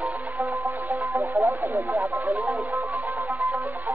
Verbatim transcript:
وحلاوتك يا عبد الحليم